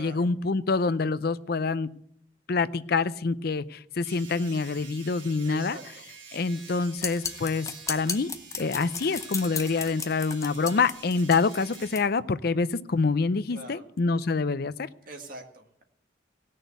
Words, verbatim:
llegue un punto donde los dos puedan platicar sin que se sientan ni agredidos ni nada. Entonces, pues, para mí, eh, así es como debería de entrar una broma, en dado caso que se haga, porque hay veces, como bien dijiste, Claro. no se debe de hacer. Exacto.